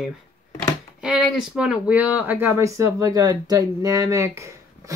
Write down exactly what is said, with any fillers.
And I just spun a wheel. I got myself like a dynamic